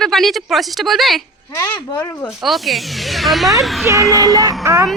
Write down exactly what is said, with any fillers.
বানিয়েছো প্রসেসটা বলবে? হ্যাঁ বলবো। ওকে। আমার চ্যানেলে